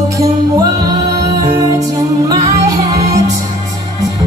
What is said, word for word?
Broken words in my